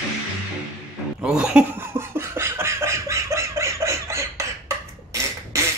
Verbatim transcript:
Oh.